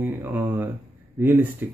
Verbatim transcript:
realistic